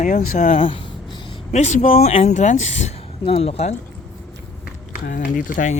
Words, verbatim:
Ngayon sa mismong entrance ng lokal. Uh, nandito tayo